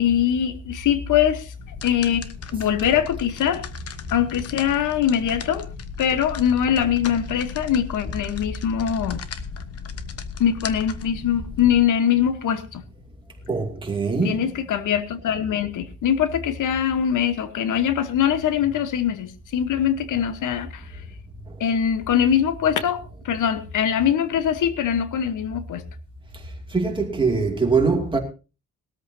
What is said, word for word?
y sí puedes eh, volver a cotizar, aunque sea inmediato, pero no en la misma empresa ni con el mismo ni con el mismo ni en el mismo puesto. Ok. Tienes que cambiar totalmente. No importa que sea un mes o que no haya pasado, no necesariamente los seis meses, simplemente que no sea en, con el mismo puesto, perdón, en la misma empresa sí, pero no con el mismo puesto. Fíjate que, que bueno, para